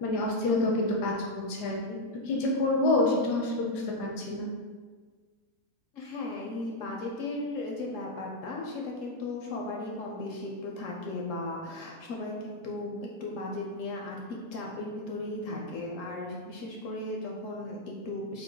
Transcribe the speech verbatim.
মানে অস্থিরতাও কিন্তু কাজ করছে আরকি। তো কি যে করব সেটাও আসলে বুঝতে পারছি না। হ্যাঁ, এই বাজেটের যে ব্যাপারটা সেটা কিন্তু সবারই কম বেশি একটু থাকে, বা সবাই কিন্তু একটু বাজেট নিয়ে আর্থিক চাপের ভিতরেই থাকে। আর বিশেষ করে যখন একটু